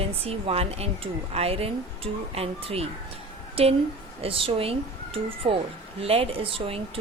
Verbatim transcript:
valency one and two, iron two and three, tin is showing two, four, lead is showing two.